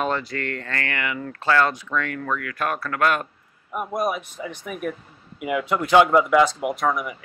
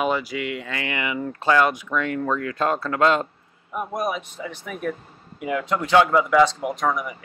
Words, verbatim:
technology and cloud screen were you talking about? Uh, well, I just, I just think it, you know, we talked about the basketball tournament.